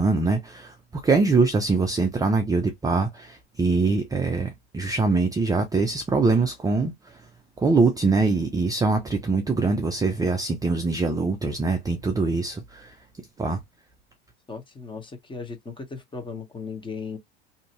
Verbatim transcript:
né? Porque é injusto, assim, você entrar na guilda e pá, e é, justamente já ter esses problemas com, com loot, né? E, e isso é um atrito muito grande, você vê, assim, tem os ninja looters, né? Tem tudo isso, e pá. Sorte nossa que a gente nunca teve problema com ninguém